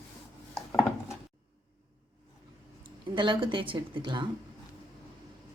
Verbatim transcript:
இந்த அளவுக்கு தேய்ச்சி எடுத்துக்கலாம்.